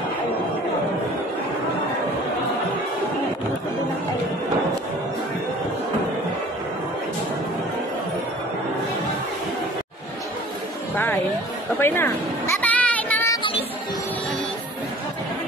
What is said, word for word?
Bye. Bye-bye na. Bye-bye mga kaliski.